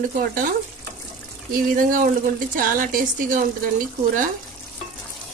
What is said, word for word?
వండుకోవటం ఈ విధంగా వండుకుంటే చాలా టేస్టీగా ఉంటుందండి కూర.